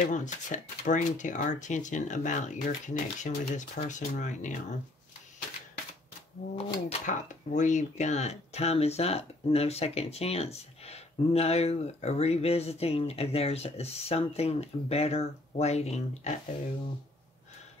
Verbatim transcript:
They want to bring to our attention about your connection with this person right now. Oh, pop. We've got time is up. No second chance. No revisiting. There's something better waiting. Uh-oh.